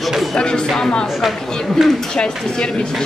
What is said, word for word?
Так же самое, как и части сервиса.